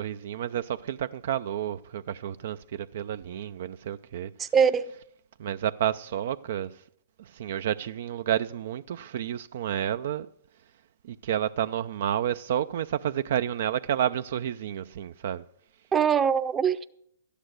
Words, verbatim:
sorrisinho, mas é só porque ele tá com calor, porque o cachorro transpira pela língua e não sei o quê. Sei. Mas a paçoca, assim, eu já tive em lugares muito frios com ela e que ela tá normal, é só eu começar a fazer carinho nela que ela abre um sorrisinho, assim, sabe? Oh.